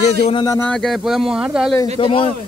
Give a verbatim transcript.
Y si uno anda nada que podemos dejar, dale.